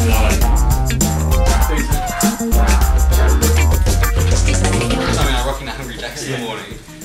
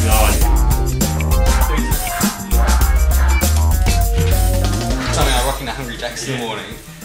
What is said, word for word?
I mean, I rock in a Hungry Jack's in the morning.